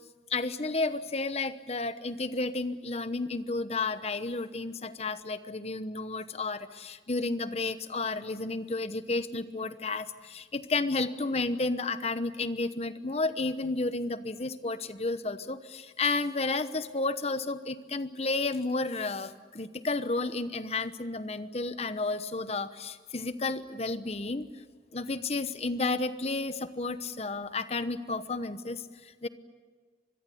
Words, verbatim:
Additionally, I would say like that integrating learning into the daily routine, such as like reviewing notes or during the breaks or listening to educational podcasts, it can help to maintain the academic engagement more even during the busy sports schedules also. And whereas the sports also it can play a more uh, critical role in enhancing the mental and also the physical well-being, uh, which is indirectly supports uh, academic performances.